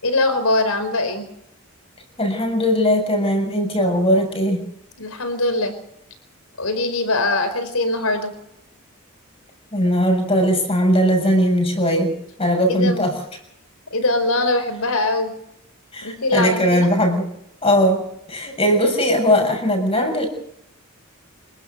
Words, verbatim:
ايه الاخبار؟ عامله ايه؟ الحمد لله تمام. انتي اخبارك ايه؟ الحمد لله. قولي لي بقى، اكلتي ايه النهارده؟ النهارده لسه عامله لازانيا من شويه، انا ايه باكل ده؟ متاخر. ايه ده؟ الله، انا بحبها قوي. انتي اللي انا كمان عاملاها؟ بحبه. اه يعني بصي، هو احنا بنعمل